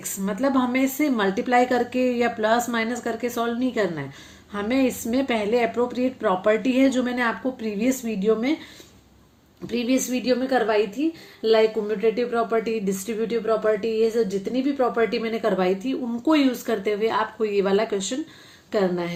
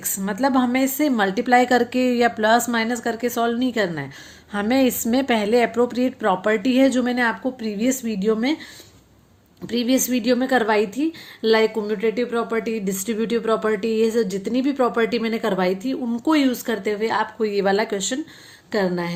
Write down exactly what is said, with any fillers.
मतलब हमें इसे मल्टीप्लाई करके या प्लस माइनस करके सॉल्व नहीं करना है, हमें इसमें पहले अप्रोप्रिएट प्रॉपर्टी है जो मैंने आपको प्रीवियस वीडियो में प्रीवियस वीडियो में करवाई थी, like commutative property, distributive property, ये सब जितनी भी प्रॉपर्टी मैंने करवाई थी उनको यूज करते हुए आपको ये वाला क्वेश्चन करना है।